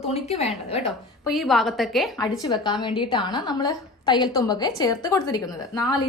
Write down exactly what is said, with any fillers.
തുണിക്ക് വേണ്ടത് കേട്ടോ. അപ്പൊ ഈ ഭാഗത്തൊക്കെ അടിച്ചു വെക്കാൻ വേണ്ടിയിട്ടാണ് നമ്മൾ തയ്യൽ തുമ്പൊക്കെ ചേർത്ത് കൊടുത്തിരിക്കുന്നത്. നാല്